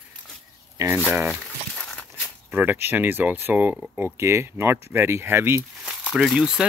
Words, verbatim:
and uh, production is also okay, not very heavy producer.